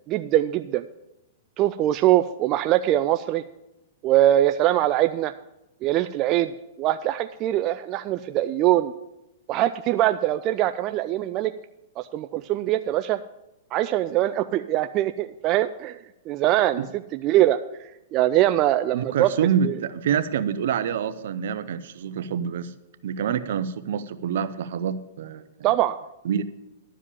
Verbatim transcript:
جدا جدا. طوف وشوف ومحلكي يا مصري، ويا سلام على عيدنا، ويا ليله العيد، وهتلاقي حاجات كتير، نحن الفدائيون، وحاجات كتير بقى. انت لو ترجع كمان لايام الملك، اصل ام كلثوم ديت يا باشا عايشه من زمان قوي يعني فاهم، من زمان، ست كبيره يعني. هي ما لما ام كلثوم بت... في ناس كانت بتقول عليها اصلا ان هي ما كانتش صوت الحب بس، ان كمان كان صوت مصر كلها في لحظات طبعا كبيره.